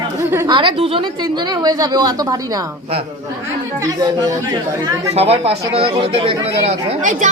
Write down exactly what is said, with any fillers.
আরে দুজনে তিনজনে হয়ে যাবে, ও এত ভারী না। সবাই পাঁচশো টাকা করে দেবে এখানে যারা আছে।